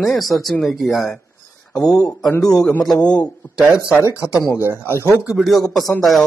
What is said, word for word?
ने सर्चिंग नहीं किया है, वो अंडू हो गया, मतलब वो टैब सारे खत्म हो गए। आई होप कि वीडियो को पसंद आया हो।